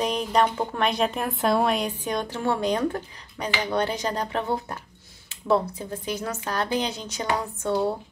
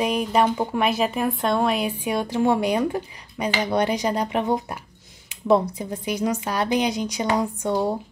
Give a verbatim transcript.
Precisei dar um pouco mais de atenção a esse outro momento, mas agora já dá pra voltar. Bom, se vocês não sabem, a gente lançou